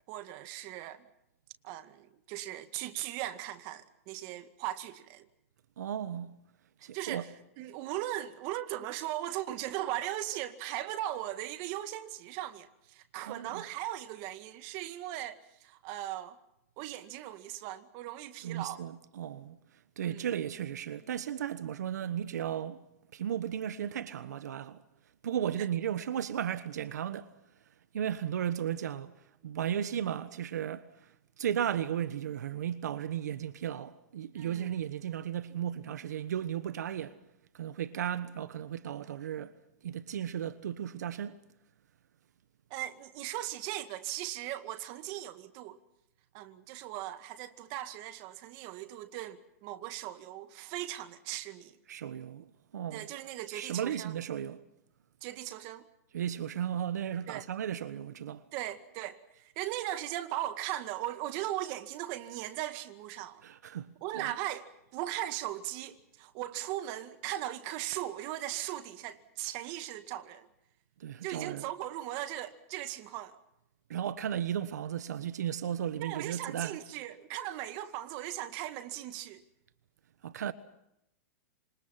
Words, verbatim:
或者是嗯，就是去剧院看看那些话剧之类的。哦，就是我嗯无论无论怎么说，我总觉得玩游戏排不到我的一个优先级上面。可能哦，还有一个原因是因为呃，我眼睛容易酸，我容易疲劳。容易酸哦，对，这个也嗯。确实是。但现在怎么说呢？你只要屏幕不盯着时间太长嘛，就还好。不过我觉得你这种生活习惯还是挺健康的，因为很多人总是讲玩游戏嘛，其实最大的一个问题就是很容易导致你眼睛疲劳，尤其是你眼睛经常盯着屏幕很长时间，又你又不眨眼，可能会干，然后可能会导导致你的近视的度度数加深。呃，你你说起这个，其实我曾经有一度，嗯，就是我还在读大学的时候，曾经有一度对某个手游非常的痴迷。手游对，哦，就是那个《绝地什么类型的求生》，手游？《绝地求生》。绝地求生哦，那是打对枪类的手游，我知道。对对，因为那段时间把我看的，我我觉得我眼睛都会粘在屏幕上，我哪怕不看手机，我出门看到一棵树，我就会在树底下潜意识的找人，对，就已经找人。走火入魔到这个这个情况了。然后看到一栋房子，想去进去搜搜里面对，有我就想没有子弹，进去，看到每一个房子，我就想开门进去。然后看